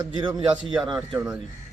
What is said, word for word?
Zero ਪਚਾਸੀ ਗਿਆਰਾਂ ਅੱਠ ਚੌਦਾਂ ਜੀ।